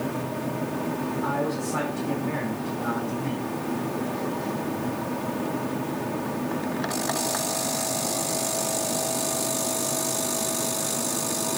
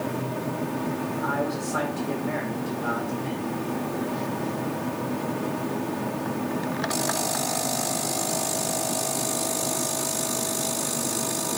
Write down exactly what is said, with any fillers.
I was assigned to get married to God's men.